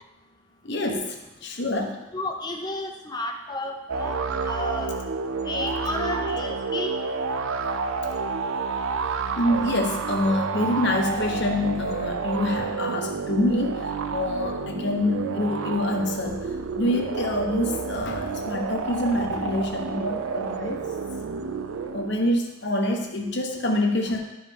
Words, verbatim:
Yes, sure. So, is a smart talk uh, made on a real scale? Mm, yes, uh, very nice question uh, you have asked to me. Uh, I can you you answer. Do you think uh, this uh, smart talk is a manipulation? Not always. Uh, when it's honest, it's just communication